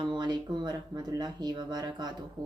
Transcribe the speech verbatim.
अस्सलामु अलैकुम वरहमतुल्लाहि वबरकातुहू।